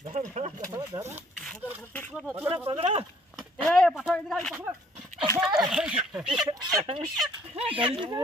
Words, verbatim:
धरा धरा धरा धरा पकड़ा पकड़ा ए पकड़ इधर आ पकड़